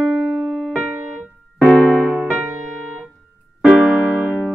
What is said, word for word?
(no speech)